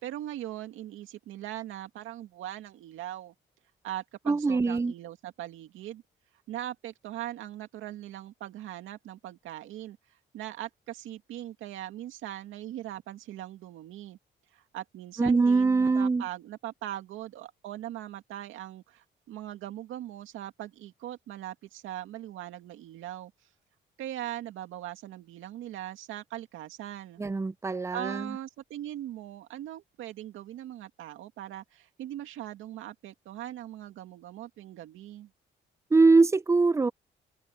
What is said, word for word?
Pero ngayon iniisip nila na parang buwan ang ilaw. At kapag sobrang Okey. ilaw sa paligid, naapektuhan ang natural nilang paghanap ng pagkain na at kasiping kaya minsan nahihirapan silang dumumi. At minsan din Hmm. napapag napapagod o o namamatay ang mga gamo-gamo sa pag-ikot malapit sa maliwanag na ilaw. Kaya nababawasan ang bilang nila sa kalikasan. Gano'n pala. Ah, sa tingin mo, ano ang puwedeng gawin ng mga tao para hindi masyadong maapektuhan ang mga gamo-gamo tuwing gabi? Hmm, siguro